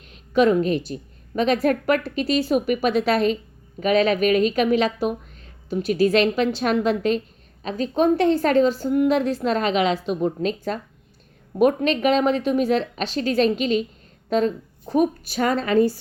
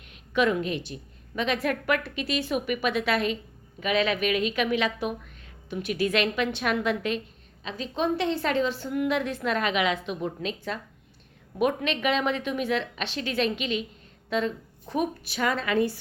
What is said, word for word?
करून घ्यायची. बघा झटपट किती सोपी पद्धत आहे. गळ्याला वेळही कमी लागतो. तुमची डिझाईन पण छान बनते. अगदी कोणत्याही साडीवर सुंदर दिसणारा हा गळा असतो बोटनेकचा. बोटनेक गळ्यामध्ये तुम्ही जर अशी डिझाईन केली तर खूप छान आणि